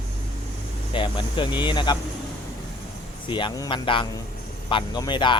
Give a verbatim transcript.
แต่เหมือนเครื่องนี้นะครับเสียงมันดังปั่นก็ไม่ได้